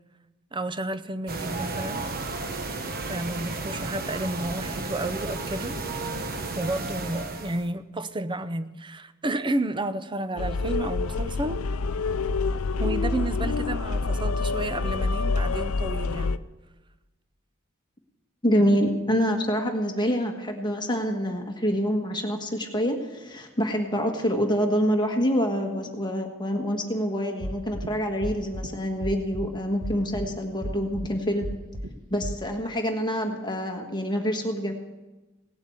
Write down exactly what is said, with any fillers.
او اشغل فيلم جديد مثلا مبحبوش وحد قال ان هو حلو اوي او كده، فبرضه يعني افصل بقى يعني اقعد اتفرج على الفيلم او المسلسل، وده بالنسبة لي كده ما فصلت شوية قبل ما انام بعد يوم طويل يعني. جميل. انا بصراحه بالنسبه لي انا بحب مثلا اخر اليوم عشان افصل شويه، بحب اقعد في الاوضه ضلمه لوحدي و- و- و- وامسك الموبايل. يعني ممكن اتفرج على ريلز مثلا، فيديو، آه، ممكن مسلسل برضو، ممكن فيلم. بس اهم حاجه ان انا ابقى يعني من غير صوت جنبي.